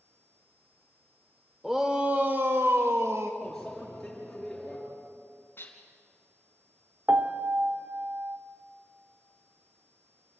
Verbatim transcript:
Oh,